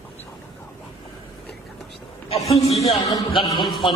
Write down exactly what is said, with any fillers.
啊，喷死一定啊，那不敢喷。